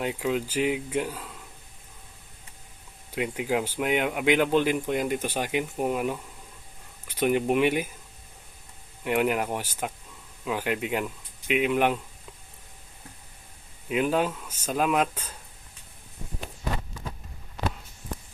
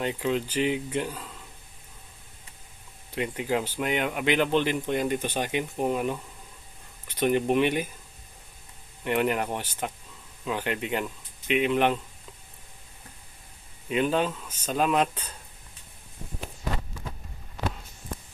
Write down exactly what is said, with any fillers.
Micro jig twenty grams. May uh, available din po yan dito sa akin kung ano gusto nyo bumili. Ngayon yan ako stock mga kaibigan. P M lang. Yun lang. Salamat.